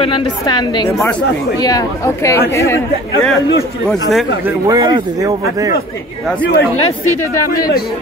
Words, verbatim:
An understanding. There must be. Yeah, okay. Yeah, because they, they, where are they? They're over there. That's Let's see the damage.